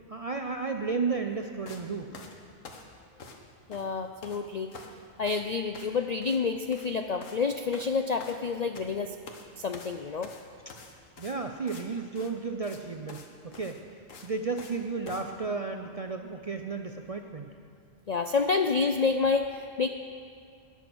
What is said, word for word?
I, I, I blame the endless scrolling too. Yeah, absolutely. I agree with you, but reading makes me feel accomplished. Finishing a chapter feels like winning a s- something, you know. Yeah, see, reels don't give that achievement. Okay, they just give you laughter and kind of occasional disappointment. Yeah, sometimes reels make my make